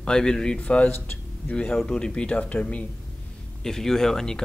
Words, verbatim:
I will read first. You have to repeat after me. If you have any